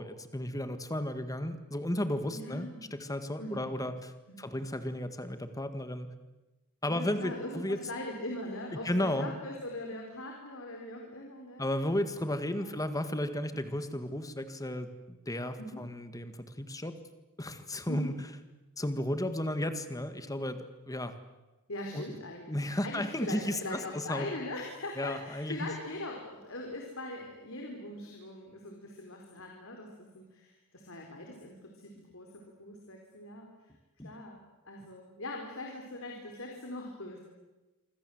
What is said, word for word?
jetzt bin ich wieder nur zweimal gegangen. So unterbewusst, ne? Steckst halt so oder oder verbringst halt weniger Zeit mit der Partnerin. Aber wenn wir Ja, das wo wir jetzt unterscheidet immer, ne? Ob der genau. Job ist oder der Partner oder wie auch immer, ne? Aber wo wir jetzt drüber reden, vielleicht war vielleicht gar nicht der größte Berufswechsel der Mhm. von dem Vertriebsjob zum zum Bürojob, sondern jetzt, ne? Ich glaube, ja, Ja, und stimmt eigentlich. ja, Eigentlich ist eigentlich ist vielleicht das das das Haupt eine, ne? ja, eigentlich ist Vielleicht jeder äh, ist bei jedem Umschwung so 'n bisschen was dran, ne? Das ist 'n das war ja beides im Prinzip 'n großer Berufswechsel, ja, klar. Also, ja, aber vielleicht hast du recht, das letzte noch größer.